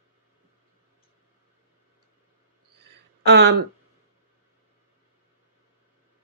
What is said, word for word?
Um,